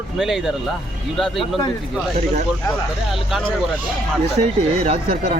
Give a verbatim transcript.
ಮೇಲೆ ಇದಾರಲ್ಲ ಇವರಾದ್ರೆ ಇನ್ನೊಂದು ಇದೆಯಲ್ಲ ಕೋರ್ಟ್ ಹೋಗ್ತಾರೆ ಅಲ್ಲಿ ಕಾನೂನು ಹೋರಾಟ ಎಸ್ ಐ ಟಿ ರಾಜ್ಯ ಸರ್ಕಾರ